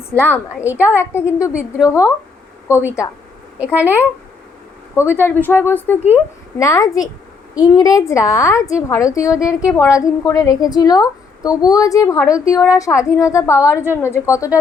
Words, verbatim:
ইসলাম। আর এটাও একটা কিন্তু বিদ্রোহ কবিতা। এখানে কবিতার বিষয়বস্তু কি না, যে ইংরেজরা যে ভারতীয়দেরকে পরাধীন করে রেখেছিল, তবুও যে ভারতীয়রা স্বাধীনতা পাওয়ার জন্য যে কতটা